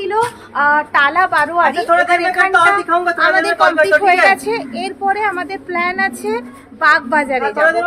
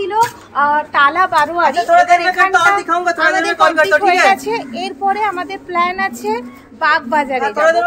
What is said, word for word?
টালা বারোয়ারি আমাদের কমপ্লিট হয়ে গেছে। এরপরে আমাদের প্ল্যান আছে বাগবাজারে যাব।